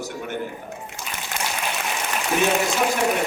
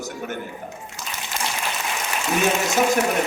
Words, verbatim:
बड़े नेता, दुनिया के सबसे बड़े